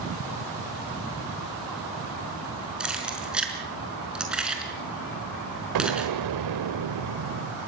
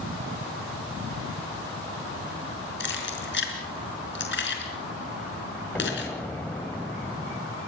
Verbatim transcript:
(no speech)